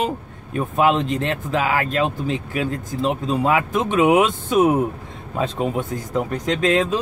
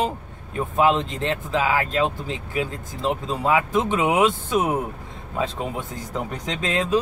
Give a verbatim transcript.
Eu falo direto da Águia Automecânica de Sinop do Mato Grosso. Mas como vocês estão percebendo,